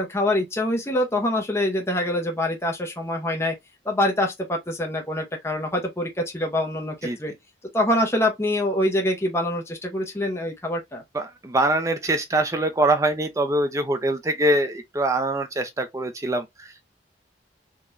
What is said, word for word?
খাওয়ার ইচ্ছা হয়েছিল তখন আসলে এই যে দেখা গেল যে বাড়িতে আসার সময় হয় নাই বা বাড়িতে আসতে পারতেছেন না কোন একটা কারণে। হয়তো পরীক্ষা ছিল বা অন্যান্য জি, ক্ষেত্রে। জি। তো তখন আসলে আপনি ওই জায়গায় কি বানানোর চেষ্টা করেছিলেন ওই খাবারটা? বা বানানের চেষ্টা আসলে করা হয়নি। তবে ওই যে হোটেল থেকে একটু আনানোর চেষ্টা করেছিলাম।